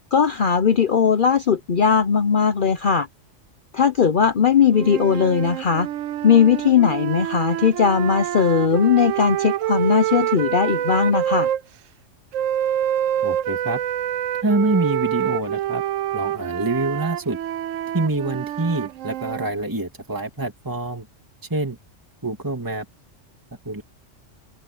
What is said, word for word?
ก็หาวิดีโอล่าสุดยากมากๆเลยค่ะถ้าเกิดว่าไม่มีวิดีโอเลยนะคะมีวิธีไหนไหมคะที่จะมาเสริมในการเช็คความน่าเชื่อถือได้อีกบ้างน่ะค่ะโอเคครับถ้าไม่มีวิดีโอนะครับลองอ่านรีวิวล่าสุดที่มีวันที่และก็รายละเอียดจากหลายแพลตฟอร์มเช่น Google Maps